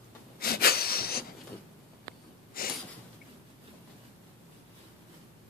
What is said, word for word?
(no speech)